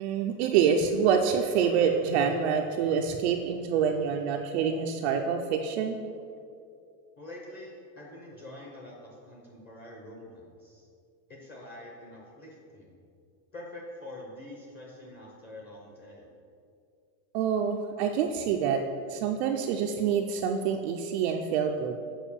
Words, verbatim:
Mm, it is. What's your favorite genre to escape into when you're not reading historical fiction? Lately, I've been enjoying a lot of contemporary romance. It's a light and uplifting, perfect for de-stressing after a long day. Oh, I can see that. Sometimes you just need something easy and feel good.